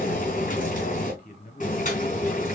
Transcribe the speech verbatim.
He had never been